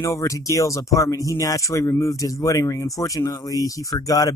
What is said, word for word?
Over to Gail's apartment, he naturally removed his wedding ring. Unfortunately, he forgot about